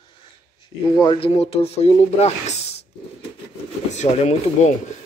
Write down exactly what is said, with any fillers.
E o óleo de motor foi o Lubrax. Esse óleo é muito bom.